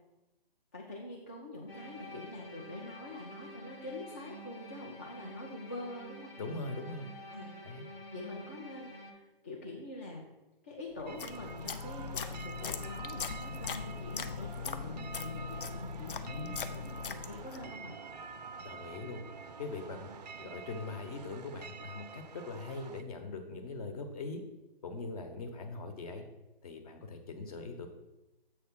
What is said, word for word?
phải phải nghiên cứu những cái mà chị làm được để nói là nói cho nó chính xác luôn, chứ không phải là nói vu vơ, đúng không? Đúng rồi, đúng rồi. À, vậy mình có nên kiểu kiểu như là cái ý tưởng của mình trong cái cuộc cuộc đó là nó ra gì chị có nên không ạ? Đồng ý luôn. Cái việc mà gọi là trình bày ý tưởng của bạn là một cách rất là hay để nhận được những cái lời góp ý cũng như là cái phản hồi chị ấy thì bạn có thể chỉnh sửa ý tưởng